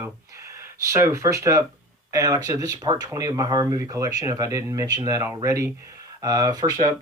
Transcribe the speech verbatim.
So first up, and like I said, this is part twenty of my horror movie collection, if I didn't mention that already. Uh, first up,